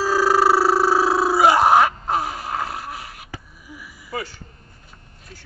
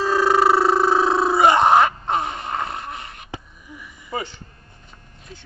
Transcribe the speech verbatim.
Push.